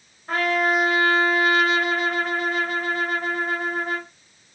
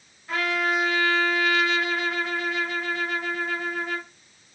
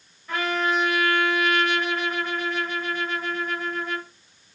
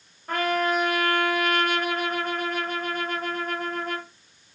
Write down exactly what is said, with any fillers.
(no speech)